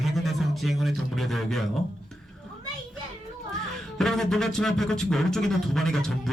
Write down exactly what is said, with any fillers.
행운의 성지 행운의 동물이 되고요. 여러분들 놀랐지만 배꼽 친구 오른쪽에 있는 두 마리가 전부